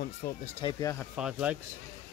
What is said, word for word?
Once thought this tapir had five legs.